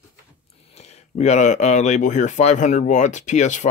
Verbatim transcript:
We got a, a label here, five hundred watts, P S five.